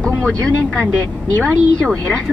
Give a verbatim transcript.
今後じゅうねんかんでにわり以上減らす